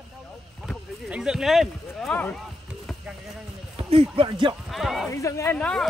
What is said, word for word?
Anh dựng lên. Đó. Anh dựng lên đó.